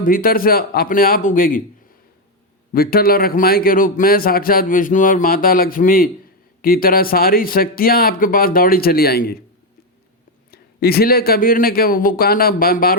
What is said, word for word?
भीतर से अपने आप उगेगी। विट्ठल और रखमाई के रूप में साक्षात विष्णु और माता लक्ष्मी की तरह सारी शक्तियाँ आपके पास दौड़ी चली आएंगी। इसीलिए कबीर ने क्या वो कहा ना, बार